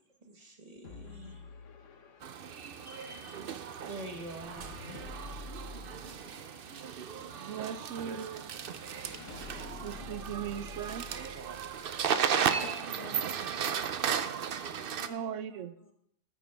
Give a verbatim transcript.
Let's see. There you are. Let's use this is the inside. How are you?